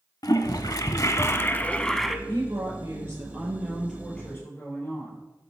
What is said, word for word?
He brought news that unknown tortures were going on.